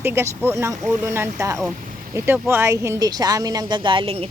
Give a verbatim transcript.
Tigas po ng ulo ng tao. Ito po ay hindi sa amin ang gagaling.